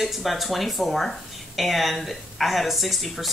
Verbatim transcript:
by twenty-four, and I had a sixty percent